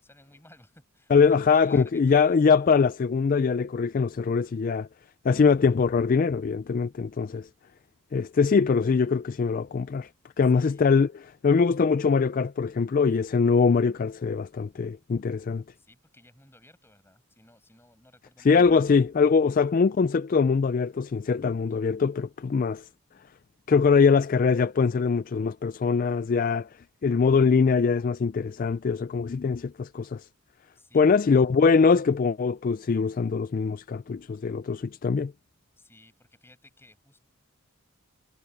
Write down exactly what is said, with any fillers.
salen muy mal. Sale- Ajá, como que ya, ya para la segunda ya le corrigen los errores y ya, así me da tiempo a ahorrar dinero, evidentemente. Entonces, este sí, pero sí, yo creo que sí me lo voy a comprar. Porque además está el, a mí me gusta mucho Mario Kart, por ejemplo, y ese nuevo Mario Kart se ve bastante interesante. Sí, porque ya es mundo abierto, ¿verdad? Si no, si no, no recuerdo Sí, mal. algo así, algo, o sea, como un concepto de mundo abierto sin ser tan mundo abierto, pero pues más. Creo que ahora ya las carreras ya pueden ser de muchas más personas, ya el modo en línea ya es más interesante, o sea, como que sí tienen ciertas cosas Sí, buenas y lo bueno es que puedo pues, seguir usando los mismos cartuchos del otro Switch también. sí, porque fíjate que justo